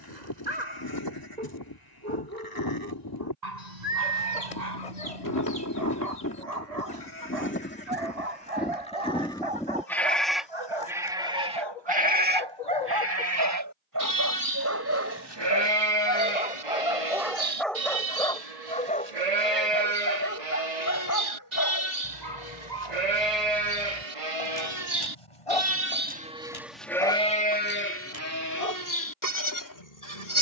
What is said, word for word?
(no speech)